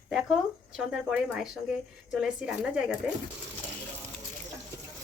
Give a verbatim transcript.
দেখো সন্ধ্যার পরে মায়ের সঙ্গে চলে এসেছি রান্নার জায়গাতে।